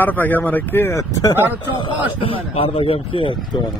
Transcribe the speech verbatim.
عارفك يا مركيت عارفك يا مركيت